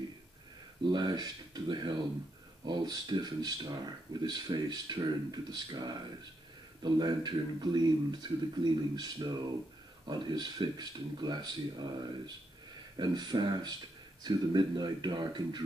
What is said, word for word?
lashed to the helm, all stiff and stark, with his face turned to the skies. The lantern gleamed through the gleaming snow on his fixed and glassy eyes, and fast through the midnight dark and dreary